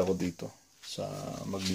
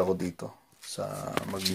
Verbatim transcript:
ako dito sa mag